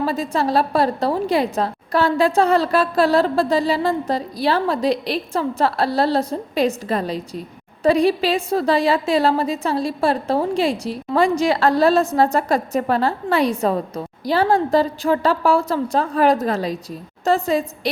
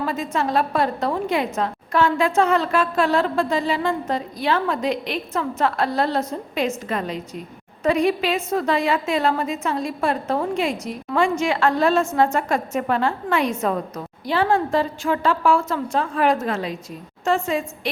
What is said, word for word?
मध्ये चांगला परतवून घ्यायचा। कांद्याचा हलका कलर बदलल्यानंतर यामध्ये एक चमचा आलं लसूण पेस्ट घालायची। तर ही पेस्ट सुद्धा या तेलामध्ये चांगली परतवून घ्यायची, म्हणजे आलं लसणाचा कच्चेपणा नाहीसा होतो। यानंतर छोटा पाव चमचा हळद घालायची, तसेच